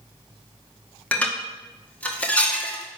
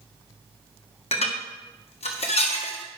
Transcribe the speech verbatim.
(no speech)